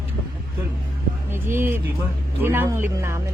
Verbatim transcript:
มีที่ที่นั่งริมน้ำเลย